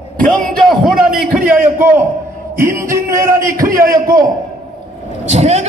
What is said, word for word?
병자 혼란이 그리하였고 임진왜란이 그리하였고 최근